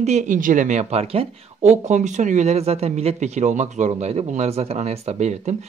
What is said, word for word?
diye inceleme yaparken o komisyon üyeleri zaten milletvekili olmak zorundaydı. Bunları zaten anayasada belirttim.